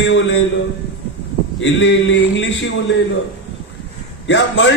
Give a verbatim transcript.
बोले लो, इल्ली इल्ली इंग्लिश ही बोले लो या